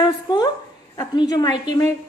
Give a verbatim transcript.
उसको अपनी जो मायके में